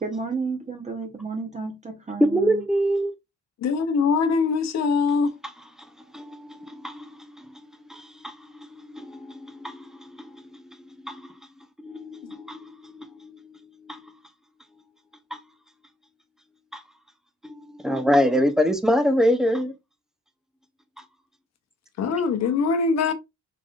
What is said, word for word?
Good morning, Kimberly. Good morning, Doctor Good Carla. morning. Good morning, Michelle. All right, everybody's moderator. Oh, good morning, Val.